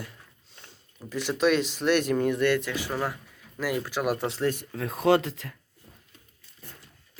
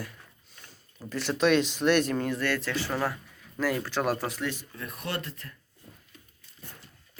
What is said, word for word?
Після тої слизі, мені здається, що вона в неї почала та слизь виходити.